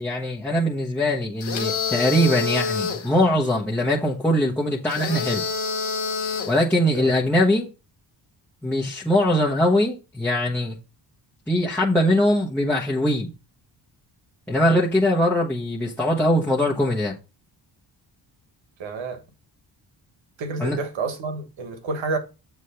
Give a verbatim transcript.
يعني انا بالنسبه لي ان تقريبا يعني معظم ان لم يكن كل الكوميدي بتاعنا احنا حلو، ولكن الاجنبي مش معظم قوي يعني، في حبه منهم بيبقى حلوين، انما غير كده بره بي- بيستعبطوا قوي في موضوع الكوميدي ده. تمام. فكرة أنا- الضحك أصلا إن تكون حاجة